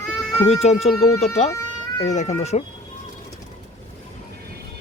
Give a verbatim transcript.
খুবই চঞ্চল কবুতরটা, এই দেখেন দর্শক